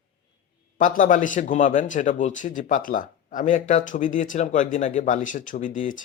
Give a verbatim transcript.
পাতলা বালিশে ঘুমাবেন সেটা বলছি, জি পাতলা। আমি একটা ছবি দিয়েছিলাম কয়েকদিন আগে, বালিশের ছবি দিয়েছি।